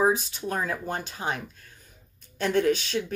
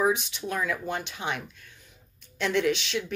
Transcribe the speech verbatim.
words to learn at one time, and that it should